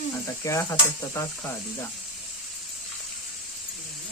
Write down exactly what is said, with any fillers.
आता केळा खात असता ताच खा दिदा.